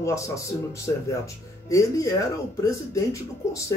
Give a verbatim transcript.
o assassino de Servetos. Ele era o presidente do conselho.